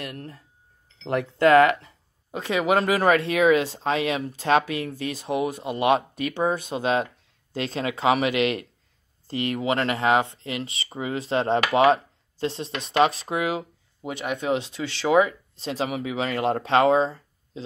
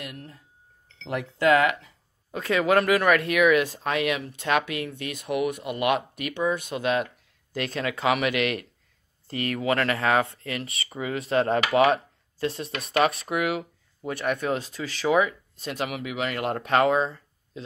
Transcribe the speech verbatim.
in like that. Okay, what I'm doing right here is I am tapping these holes a lot deeper so that they can accommodate the one and a half inch screws that I bought. This is the stock screw, which I feel is too short since I'm going to be running a lot of power.